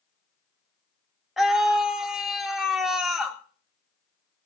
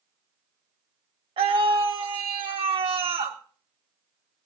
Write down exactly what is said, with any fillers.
Ah!